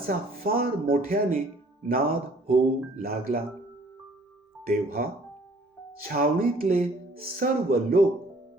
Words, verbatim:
असा फार मोठ्याने नाद होऊ लागला. तेव्हा छावणीतले सर्व लोक